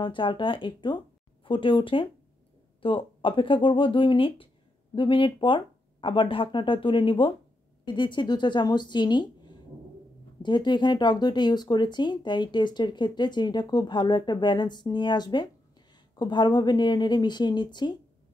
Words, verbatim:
চালটা একটু ফুটে ওঠে। তো অপেক্ষা করব দুই মিনিট। দুই মিনিট পর আবার ঢাকনাটা তুলে নিব। দিয়ে দিচ্ছি দু চা চামচ চিনি। যেহেতু এখানে টক দইটা ইউজ করেছি তাই টেস্টের ক্ষেত্রে চিনিটা খুব ভালো একটা ব্যালেন্স নিয়ে আসবে। খুব ভালোভাবে নেড়ে নেড়ে মিশিয়ে নিচ্ছি।